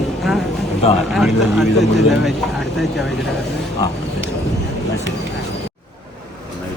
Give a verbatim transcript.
അടുത്ത ആഴ്ച